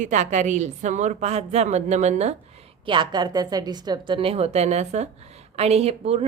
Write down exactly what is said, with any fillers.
आकार येईल, समोर पाहत जा मधनं मधनं की आकार त्याचा डिस्टर्ब तर नाही होत आहे ना असं. आणि हे पूर्ण